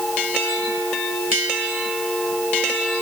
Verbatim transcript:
(no speech)